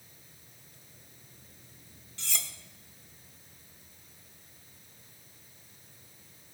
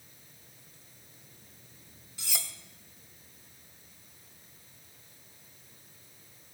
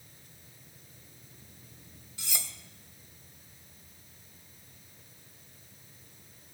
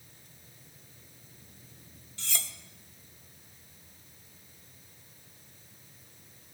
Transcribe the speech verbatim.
(no speech)